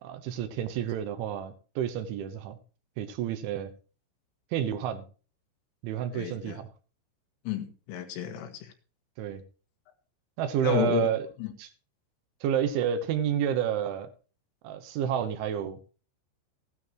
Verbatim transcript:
啊，就是天气热的话，对身体也是好，可以出一些，可以流汗，流汗对身体好。嗯，了解了解。对，那除了、嗯、除了一些听音乐的呃嗜好，你还有